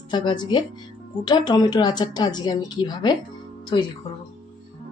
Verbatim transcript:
থাকো আজকে গোটা টমেটোর আচারটা আজকে আমি কিভাবে তৈরি করব।